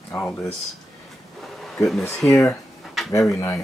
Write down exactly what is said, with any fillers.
all this goodness here. Very nice.